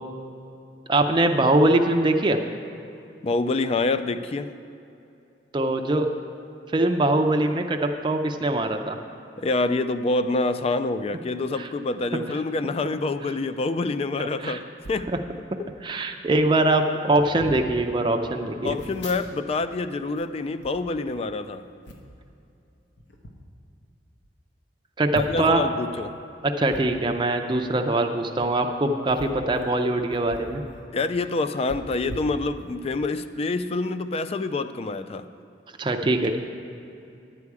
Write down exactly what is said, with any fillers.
आपने बाहुबली फिल्म देखी है? बाहुबली, हाँ यार देखी है। तो जो फिल्म बाहुबली में कटप्पा को किसने मारा था? यार ये तो बहुत ना आसान हो गया कि ये तो सबको पता है, जो फिल्म का नाम ही बाहुबली है, बाहुबली ने मारा था। एक बार आप ऑप्शन देखिए, एक बार ऑप्शन देखिए। ऑप्शन में बता दिया, जरूरत ही नहीं, बाहुबली ने मारा था। अगला कटप्पा। सवाल पूछो। अच्छा ठीक है, मैं दूसरा सवाल पूछता हूँ। आपको काफी पता है बॉलीवुड के बारे में। यार ये तो आसान था, ये तो मतलब फेमस, इस, इस फिल्म ने तो पैसा भी बहुत कमाया था। अच्छा ठीक है।